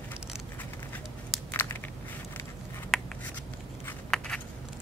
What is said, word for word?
(no speech)